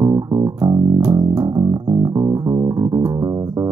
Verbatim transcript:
(no speech)